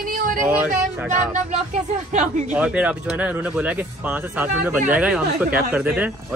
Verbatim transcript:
नहीं हो रहे और मैं ब्लॉग कैसे बनाऊंगी। और फिर अब जो है ना उन्होंने बोला कि पाँच से सात मिनट में बन जाएगा, हम उसको कैप कर देते हैं।